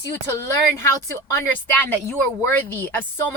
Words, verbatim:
you to learn how to understand that you are worthy of so much